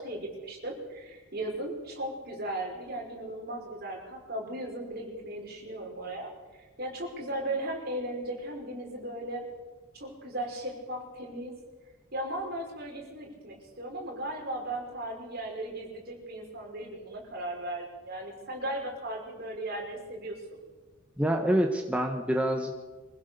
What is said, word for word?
gitmiştim. Yazın çok güzeldi. Yani inanılmaz güzeldi. Hatta bu yazın bile gitmeyi düşünüyorum oraya. Yani çok güzel, böyle hem eğlenecek hem denizi böyle çok güzel, şeffaf, temiz. Ya Marmaris bölgesine gitmek istiyorum ama galiba ben tarihi yerleri gezecek bir insan değilim, buna karar verdim. Yani sen galiba tarihi böyle yerleri seviyorsun. Ya evet, ben biraz